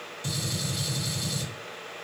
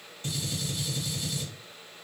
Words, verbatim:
(no speech)